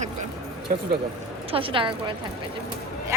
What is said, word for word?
ছশো টাকা ছশো টাকা করে থাকবে।